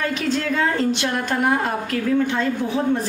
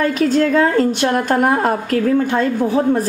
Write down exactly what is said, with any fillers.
कीजिएगा, इंशाल्लाह ताला आपकी भी मिठाई बहुत मज़े